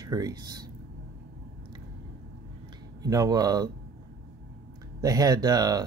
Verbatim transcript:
trees. You know, uh, they had uh,